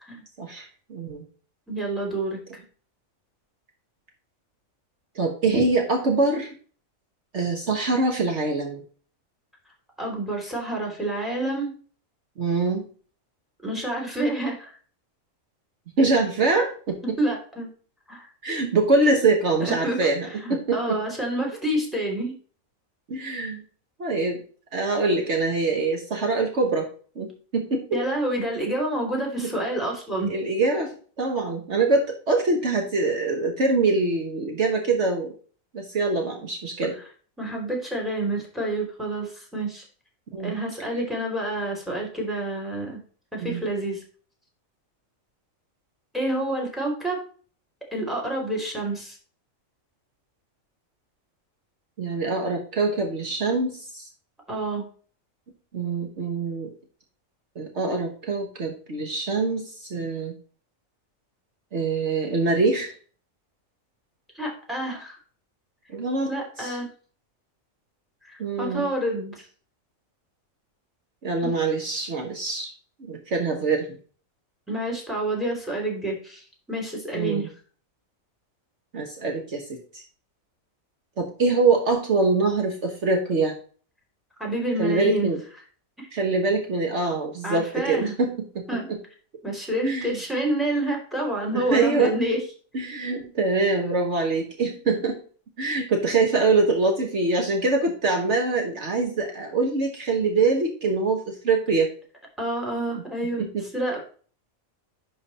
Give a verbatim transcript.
صح. إمم. يالّا دورِك. طَب إيه هي أكبر آآ صحرا في العالم؟ أكبر صحرا في العالم؟ إمم. مش عارفاها. مش عارفاه؟ لأ. بكل ثقة مش عارفاها. آه، عشان ما أفتيش تاني. طيب هاقول لِك أنا هي إيه، الصحراء الكبرى. يا لهوي! ده الإجابة موجودة في السؤال أصلًا. الإجابة ف طبعًا، أنا كنت قُلت أنتِ هت ترمي الإجابة كده و بس يالّا بقى مش مشكلة. ما حبيتش أغامر، طيب خلاص ماشي. آآ إمم. هاسألِك أنا بقى سؤال كده خفيف إمم. لذيذ. إيه هو الكوكب الأقرب للشمس؟ يعني أقرب كوكب للشمس آه. إمم، إمم. الأقرب كوكب للشمس آآ المريخ؟ لأ. غلط. لأ. إمم. عطارد. يالّا معلش، معلش، خيرها في غيرها. معلش تعوّضيها السؤال الجاي. ماشي اسأليني. إمم. هاسألِك يا ستي. طَب إيه هو أطول نهر في أفريقيا؟ حبيب خلّي بالِك الملايين. من خلّي بالِك من آه، بالضبط كده. عارفاه. ما شربتش من نيلها، طبعًا هو نهر أيوه. النيل. تمام، برافو عليكِ. كنت خايفة أوي لا تغلطي فيه، عشان كده كنت عمّالة عايزة أقول لِك خلّي بالِك إن هو في أفريقيا. آه، آه، أيوه، بس لأ.